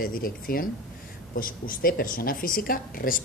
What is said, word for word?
de dirección, pues usted, persona física, responsable.